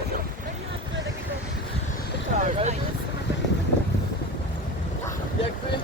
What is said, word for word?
Tak, ale jakby